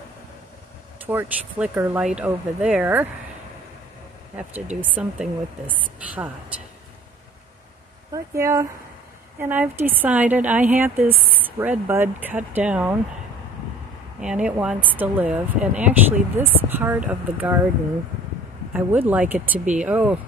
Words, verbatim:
torch flicker light over there. Have to do something with this pot. But yeah, and I've decided I had this red bud cut down and it wants to live. And actually this part of the garden, I would like it to be, oh,